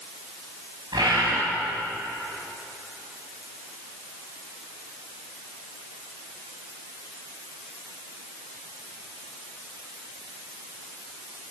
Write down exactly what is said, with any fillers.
(no speech)